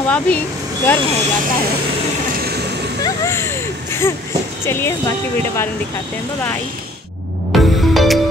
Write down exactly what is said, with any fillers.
हवा भी गर्म हो जाता है। चलिए बाकी वीडियो बाद में दिखाते हैं। Bye bye.